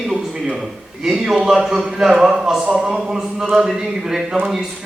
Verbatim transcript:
dokuz milyonu. Yeni yollar, köprüler var. Asfaltlama konusunda da dediğim gibi reklamın iyisi